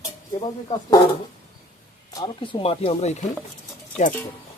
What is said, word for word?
এভাবে কাজটা করবো। আরও কিছু মাটি আমরা এখানে অ্যাড করব।